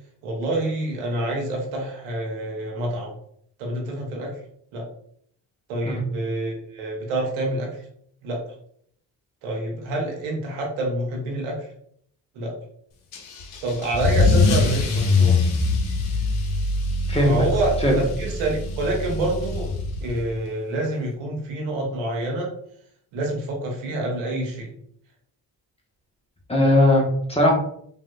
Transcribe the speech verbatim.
والله انا عايز افتح آه، مطعم. طب انت بتفهم في الاكل؟ لا. مم. طيب آه، بتعرف تعمل اكل؟ لا. طيب هل انت حتى من محبين الاكل؟ لا. طب على اي اساس بقى بدأت المشروع؟ فهمتك فهو فهمتك. تفكير سليم، ولكن برضو آه، لازم يكون في نقط معينة لازم تفكر فيها قبل اي شيء. أه بصراحة